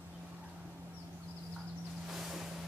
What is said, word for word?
(no speech)